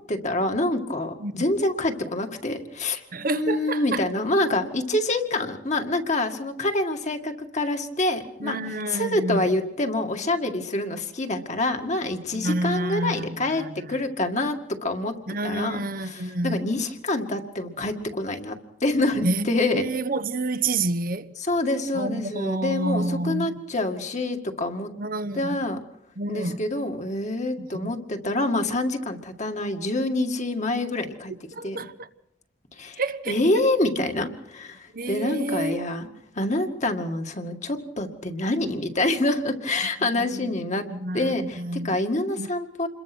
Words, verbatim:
てたら、なんかうん。全然帰ってこなくて、うーん、みたいな。まあなんかいちじかん、まあなんかその彼の性格からして、うまあすぐとはん。言ってもおしゃべりするの好きだから、まあ1う時間ぐらいで帰ってくるかなとか思っん。てたら、なんかにじかん経っても帰ってこないなってなっええ、て、もうじゅういちじ。そうです、そうです。で、もう遅くなっちゃうし、とか思っうん。たんですけうん。ど、えーと思ってたら、まあさんじかん経たないじゅうにじまえぐらいに帰ってきて、えーみたいな。で、なんか、いええ。や、あなたのそのちょっとって何みたいな話になっうて、てか、ん。犬の散歩